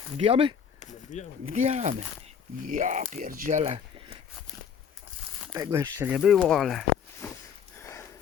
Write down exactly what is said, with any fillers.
Wbijamy? Wbijamy. Wbijamy. Ja pierdzielę. Tego jeszcze nie było, ale